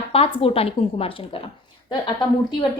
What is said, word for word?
पाच बोटांनी कुंकुमार्चन करा. तर आता मूर्तीवरती